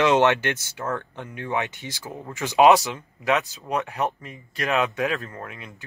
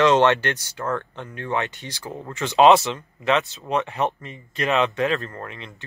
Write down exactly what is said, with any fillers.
So I did start a new I T school, which was awesome. That's what helped me get out of bed every morning and do